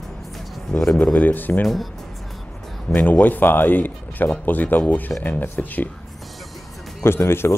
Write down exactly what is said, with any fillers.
dovrebbero vedersi i menu, menu wifi, c'è l'apposita voce N F C. Questo invece è lo